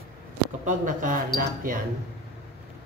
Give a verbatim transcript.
Kapag naka-lock yan,